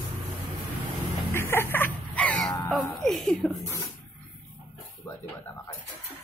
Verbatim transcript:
Nah, coba coba tak makan.